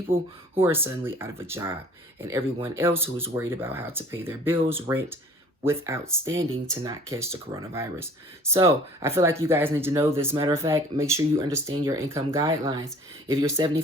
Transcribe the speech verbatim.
people who are suddenly out of a job, and everyone else who is worried about how to pay their bills, rent, without standing to not catch the coronavirus. So I feel like you guys need to know this. Matter of fact, make sure you understand your income guidelines. If you're seventy